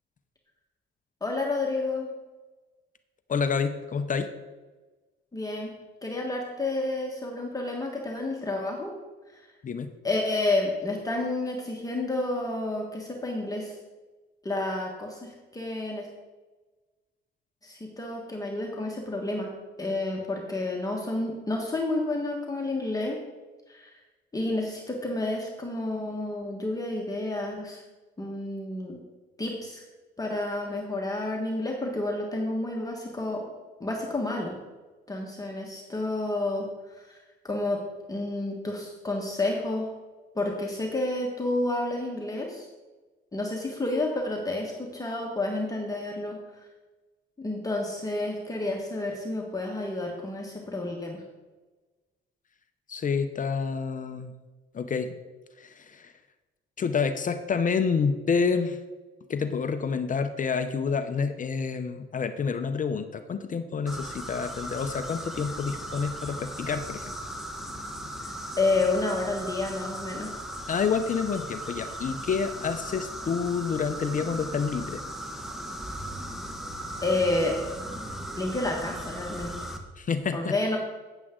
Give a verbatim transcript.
Hola Rodrigo, Hola Gaby, ¿cómo estáis? bien, quería hablarte sobre un problema que tengo en el trabajo. Dime. Eh, me están exigiendo que sepa inglés. La cosa es que necesito que me ayudes con ese problema, eh, porque no son, no soy muy buena con el inglés y necesito que me des como lluvia de ideas, mm, tips para mejorar mi inglés, porque igual lo tengo muy básico, básico malo. Entonces necesito como mm, tus consejos, porque sé que tú hablas inglés, no sé si fluido, pero te he escuchado, puedes entenderlo. Entonces quería saber si me puedes ayudar con ese problema. Sí, está... Ok. Chuta, exactamente. ¿Qué te puedo recomendar? ¿Te ayuda? Ne- eh, a ver, primero una pregunta. ¿Cuánto tiempo necesitas aprender? O sea, ¿cuánto tiempo dispones para practicar, por ejemplo? Eh, una hora al día más o menos. Ah, igual tienes buen tiempo ya. ¿Y qué haces tú durante el día cuando estás libre? Eh, limpio la casa realmente. Ordeno.